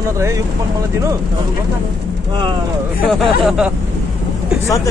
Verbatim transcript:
नत्र यो कुपन मलाई दिनु